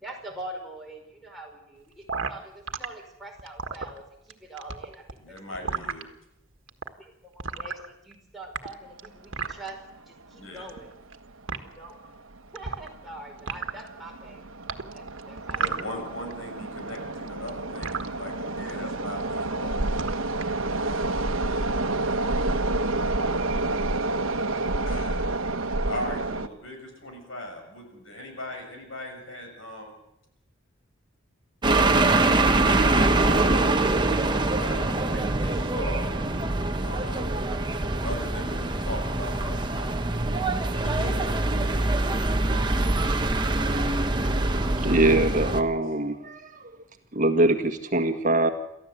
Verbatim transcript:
That's the Baltimore way. You know how we do. We get to talk because we don't express ourselves and keep it all in. I think that might be it. When we actually do start talking to people we can trust, just keep yeah. going. Keep going. Sorry, but I, that's my thing. That's, that's yeah, one, one thing be connected to another thing. Like, yeah, that's what I was All right, so Leviticus twenty-five. Anybody, anybody had, um, yeah, the um Leviticus twenty-five.